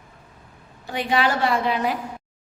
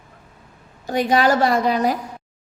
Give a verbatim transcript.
റിഗാള് ഭാഗമാണ്.